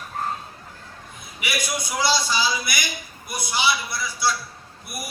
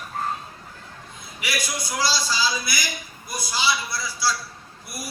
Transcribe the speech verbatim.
एक सौ सोलह साल में वो साठ वर्ष तक